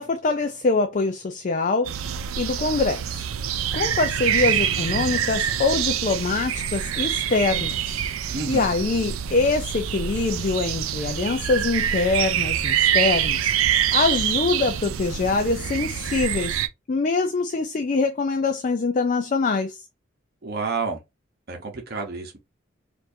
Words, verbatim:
fortalecer o apoio social e do Congresso, com parcerias econômicas ou diplomáticas externas. E aí, esse equilíbrio entre alianças internas e externas ajuda a proteger áreas sensíveis, mesmo sem seguir recomendações internacionais. Uau, é complicado isso.